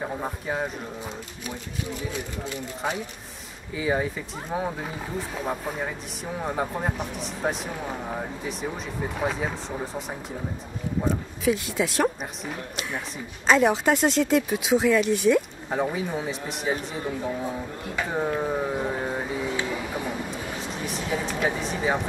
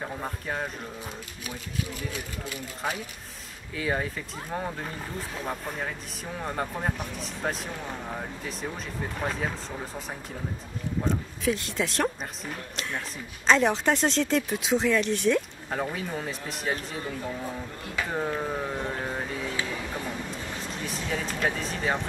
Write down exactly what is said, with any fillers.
différents marquages euh, qui vont être utilisés tout au long du trail. Et euh, effectivement, en deux mille douze, pour ma première édition, euh, ma première participation à l'U T C O, j'ai fait troisième sur le cent cinq kilomètres. Voilà. Félicitations. Merci, merci. Alors, ta société peut tout réaliser? Alors oui, nous on est spécialisé donc dans toutes euh, les comment, tout ce qui est signalétique adhésive et impression.